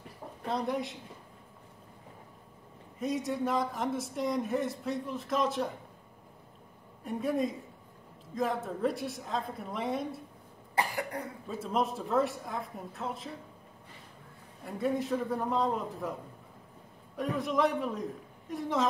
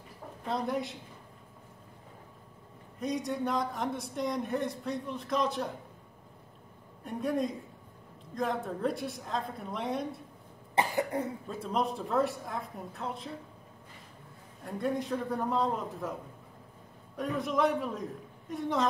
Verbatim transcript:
foundation. He did not understand his people's culture. In Guinea, you have the richest African land with the most diverse African culture, and Guinea should have been a model of development. But he was a labor leader. He didn't know how